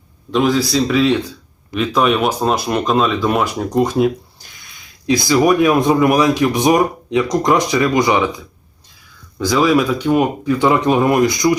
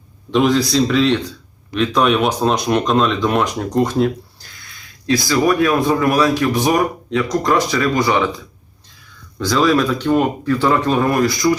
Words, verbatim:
Друзі, всім привіт! Вітаю вас на нашому каналі Домашньої кухні. І сьогодні я вам зроблю маленький обзор, яку краще рибу жарити. Взяли ми такі півтора кілограмові щучки.